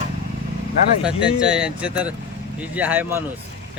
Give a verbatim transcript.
त्यांच्या यांचे तर ही जी आहे माणूस